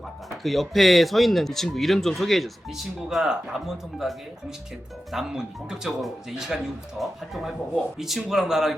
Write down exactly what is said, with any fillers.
맞다. 그 옆에 서 있는 이 친구 이름 좀 소개해주세요. 이 친구가 남문통닭의 공식 캐릭터 남문이 본격적으로 이제 이 시간 이후부터 활동할 거고, 이 친구랑 나랑